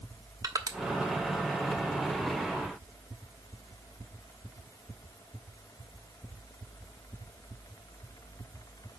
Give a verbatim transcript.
(no speech)